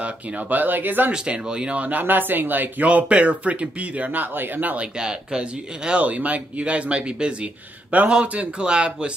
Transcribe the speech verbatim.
you know, but like it's understandable, you know. And I'm not saying like y'all better freaking be there. I'm not like I'm not like that because hell, you might you guys might be busy, but I'm hoping to collab with